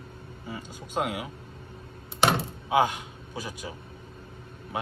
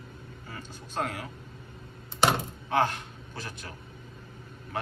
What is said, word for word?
음, 속상해요. 아, 보셨죠?